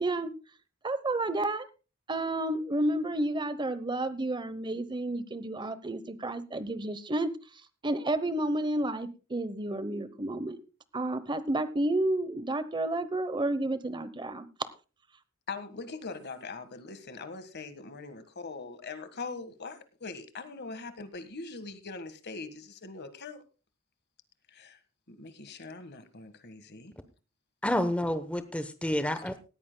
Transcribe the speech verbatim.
Yeah, that's all I got. Um, remember, you guys are loved. You are amazing. You can do all things through Christ that gives you strength. And every moment in life is your miracle moment. Uh, pass it back to you, Doctor Allegra, or give it to Doctor Al. Um, we can go to Doctor Al, but listen, I want to say good morning, Ricole. And Ricole, why, wait, I don't know what happened, but usually you get on the stage. Is this a new account? Making sure I'm not going crazy. I don't know what this did. I